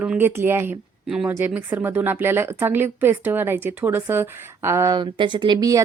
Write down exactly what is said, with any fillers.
करून घेतली आहे. म्हणजे मिक्सरमधून आपल्याला चांगली पेस्ट करायची. थोडंसं त्याच्यातले बिया